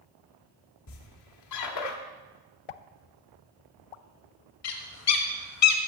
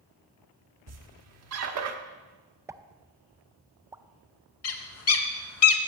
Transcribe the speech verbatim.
(no speech)